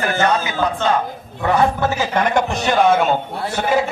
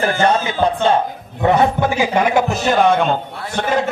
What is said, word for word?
జాతి పచ్చ బృహస్పతికి కనక పుష్య రాగము శుక్ర